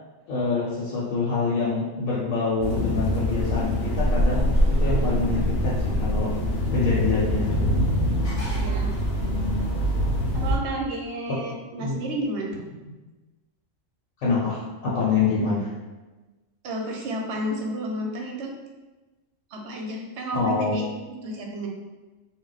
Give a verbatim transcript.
Eee, sesuatu hal yang berbau dengan kebiasaan kita kadang itu yang paling menyakitkan sih kalau kejadiannya itu. Iya. Kalau target Ep Mas mhm. sendiri gimana? Kenapa? Apanya yang gimana? Eee, persiapan sebelum nonton itu apa aja? Kan Kakak tadi Oh. butuh siapin